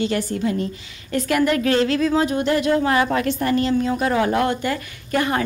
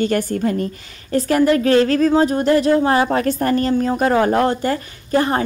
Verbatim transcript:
कैसी बनी। इसके अंदर ग्रेवी भी मौजूद है, जो हमारा पाकिस्तानी अम्मियों का रौला होता है कि हाँ